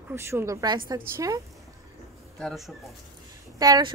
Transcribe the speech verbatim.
খুব সুন্দর, প্রাইস থাকছে তেরোশো পঞ্চাশ।